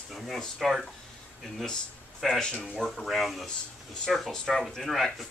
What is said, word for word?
So I'm going to start in this fashion and work around this the circle. Start with interactive